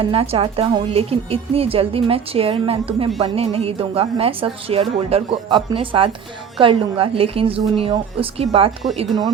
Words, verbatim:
करना चाहता हूँ, लेकिन इतनी जल्दी मैं चेयरमैन तुम्हें बनने नहीं दूंगा। मैं सब शेयर होल्डर को अपने साथ कर लूँगा। लेकिन जूनियो उसकी बात को इग्नोर